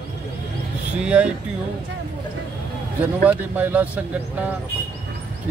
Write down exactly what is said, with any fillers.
C I T U जनवादी महिला संघटना